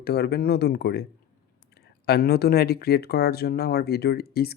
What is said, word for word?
করতে পারবেন নতুন করে। আর নতুন আইডি ক্রিয়েট করার জন্য আমার ভিডিওর